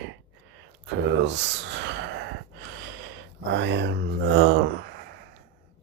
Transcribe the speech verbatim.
because I am um,